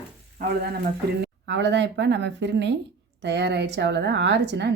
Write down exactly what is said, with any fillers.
அவ்வளோதான் நம்ம ஃபிர்னி அவ்வளோதான் இப்போ நம்ம ஃபிர்னி தயாராகிடுச்சு. அவ்வளோதான். ஆறுச்சுன்னா